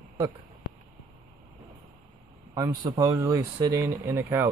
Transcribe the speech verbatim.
Look. I'm supposedly sitting in a couch.